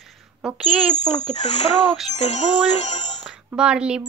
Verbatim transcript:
Ok, puncte pe broc și pe bull. Barley